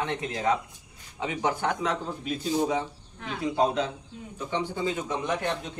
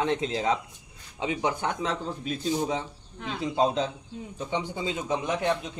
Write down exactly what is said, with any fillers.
आने के लिए आप अभी बरसात में आपके पास ब्लीचिंग होगा, ब्लीचिंग पाउडर, तो कम से कम ये जो गमला के आप जो